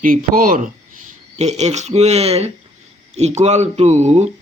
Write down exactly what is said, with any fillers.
fifty-four. A x square equal to